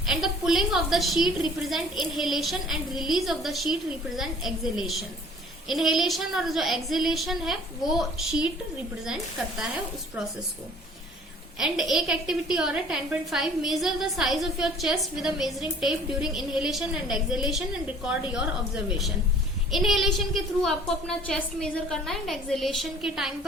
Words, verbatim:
and the pulling of the sheet represent inhalation and release of the sheet represent exhalation. Inhalation और जो exhalation है वो sheet represent करता है उस process को. And एक activity और है ten point five, measure the size of your chest with a measuring tape during inhalation and exhalation and record your observation. Inhalation के through आपको अपना chest measure करना है and exhalation के time